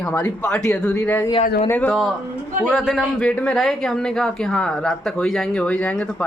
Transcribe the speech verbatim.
हमारी पार्टी अधूरी रह गई आज होने को, तो पूरा दिन हम वेट में रहे कि हमने कहा कि हाँ रात तक हो ही जाएंगे हो ही जाएंगे तो